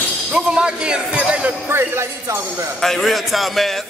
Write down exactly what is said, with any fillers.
Look at my kids and see if they look crazy like you talking about. Hey, real time, man.